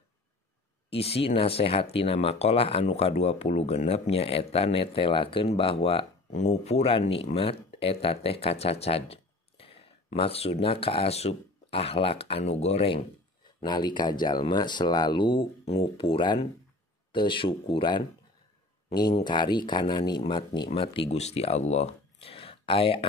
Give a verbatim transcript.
Isi nasehatina maqalah anu ka dua puluh genep nyaeta netelakeun bahwa ngupuran nikmat eta teh kacacad. Maksudna kaasup akhlak anu goreng nalika jalma selalu ngupuran teu syukuran ngingkari kana nikmat-nikmat ti Gusti Allah. Aya